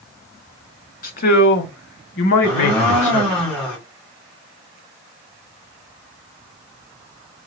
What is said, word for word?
Still, you might make an exception.